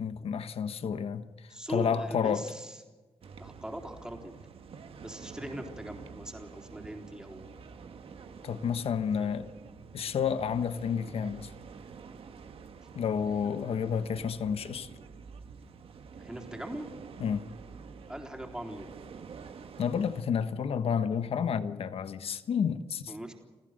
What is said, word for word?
يكون أحسن السوق يعني. طب سوق العقارات. الناس. عقارات عقارات ايه؟ بس تشتري هنا في التجمع مثلا او في مدينتي او. طب مثلا آه، الشقق عاملة في رينج كام مثلا؟ لو هجيبها كاش مثلا مش قسط. هنا في التجمع مم. اقل حاجه اربعة مليون. أنا بقول لك مئتين ألف دولار أربعة مليون، حرام عليك يا عبد العزيز، مين؟ مش